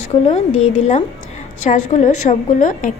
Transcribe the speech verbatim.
শাঁসগুলো দিয়ে দিলাম। শাঁসগুলো সবগুলো এক